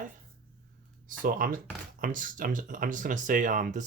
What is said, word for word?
So I'm I'm just I'm just, I'm just gonna say um this